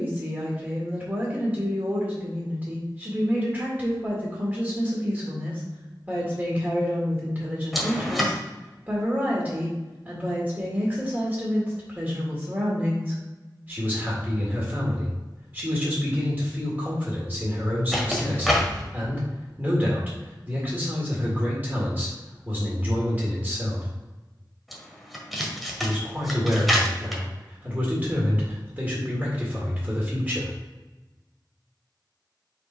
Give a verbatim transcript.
You see, I claim that work in a duly-ordered community should be made attractive by the consciousness of usefulness, by its being carried on with intelligent interest, by variety, and by its being exercised amidst pleasurable surroundings. She was happy in her family. She was just beginning to feel confidence in her own success, and, no doubt, the exercise of her great talents was an enjoyment in itself. She was quite aware of that now, and was determined that they should be rectified for the future.